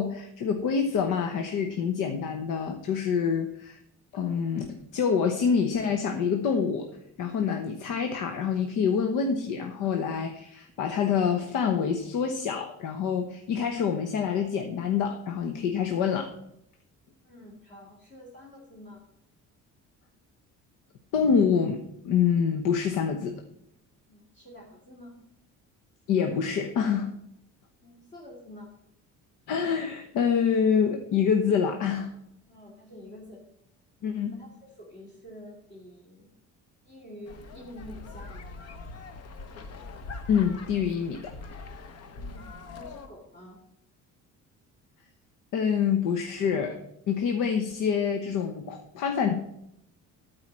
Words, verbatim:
这个规则嘛，还是挺简单的，就是，嗯，就我心里现在想着一个动物，然后呢，你猜它，然后你可以问问题，然后来把它的范围缩小。然后一开始我们先来个简单的，然后你可以开始问了。嗯，好，是三个字吗？动物，嗯，不是三个字，是两个字吗？也不是，嗯，四个字吗？呃，一个字啦。嗯，它是一个字。那它嗯，是属于是比低于一厘米以下的吗？嗯，低于一米的。嗯，它是狗吗？嗯，不是，你可以问一些这种宽泛